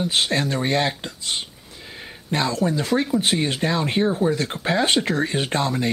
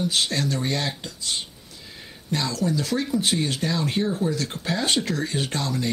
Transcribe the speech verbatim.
and the reactance. Now, when the frequency is down here where the capacitor is dominating,